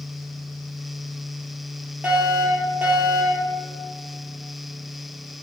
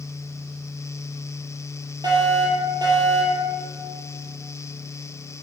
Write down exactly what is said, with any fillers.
(no speech)